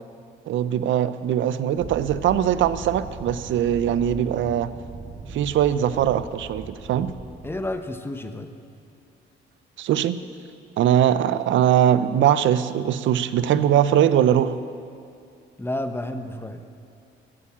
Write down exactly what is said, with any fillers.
آه، بيبقى بيبقى اسمه ايه ده، ط- زي- طعمه زي طعم السمك، بس آه، يعني بيبقى فيه شوية زفارة أكتر شوية كده، فاهم؟ ايه رايك في السوشي طيب؟ السوشي، أنا أنا بعشق الس- السوشي. بتحبه بقى فرايد ولا رو؟ لا، بحب فرايد.